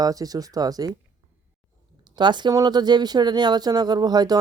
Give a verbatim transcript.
আছি, সুস্থ আছি। তো আজকে মূলত যে বিষয়টা নিয়ে আলোচনা করব, হয়তো